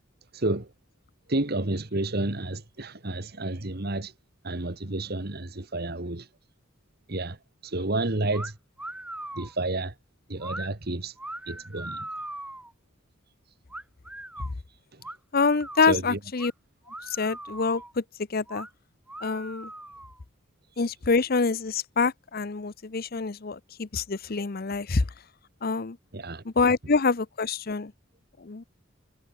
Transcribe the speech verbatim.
So think of inspiration as as as the match and motivation as the firewood. Yeah. So one lights the fire, the other keeps it burning. Um, So that's the actually well said, well put together. Um, Inspiration is the spark, and motivation is what keeps the flame alive. Um, yeah, but I do have a question.